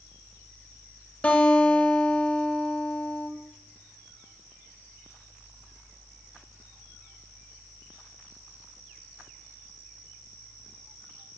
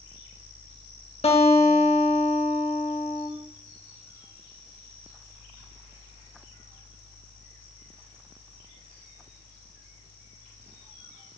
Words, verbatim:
(no speech)